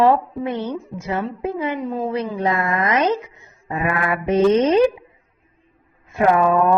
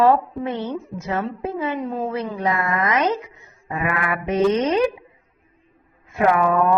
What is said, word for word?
Hop means jumping and moving like rabbit, frog.